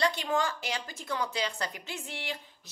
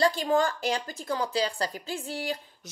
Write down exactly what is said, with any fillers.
Likez-moi et un petit commentaire, ça fait plaisir.